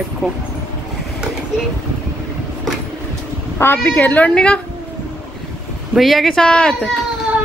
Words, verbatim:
देखो आप भी खेल लो अंडी का भैया के साथ।